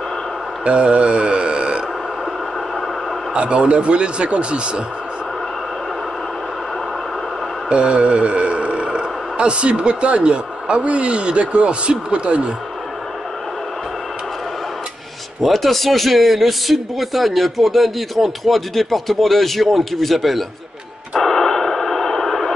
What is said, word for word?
Euh... Ah ben on a volé le cinquante-six. Euh... Ah si, Bretagne. Ah oui, d'accord, Sud-Bretagne. Bon, attention, j'ai le Sud-Bretagne pour Dundee trente-trois du département de la Gironde qui vous appelle.